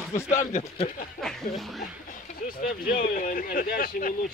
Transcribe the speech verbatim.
Zostaw mnie. Zostaw wziął ją, a dalszy minut.